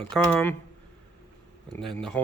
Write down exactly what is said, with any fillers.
dot com, and then the home